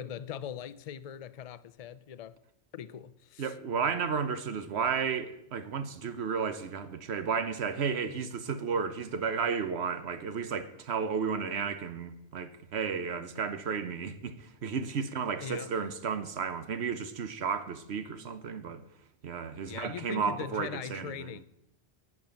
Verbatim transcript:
the double lightsaber to cut off his head, you know, pretty cool. Yeah, what I never understood is why, like, once Dooku realized he got betrayed, why didn't he say, like, hey, hey, he's the Sith Lord, he's the bad guy you want, like, at least, like, tell Obi-Wan and Anakin, like, hey, uh, this guy betrayed me. he, he's kind of, like, sits yeah. there in stunned silence. Maybe he was just too shocked to speak or something, but, yeah, his yeah, head came off before Jedi he could say training. anything.